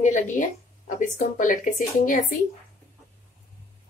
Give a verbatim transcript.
लगी है। अब इसको हम पलट के सेकेंगे ऐसे ही।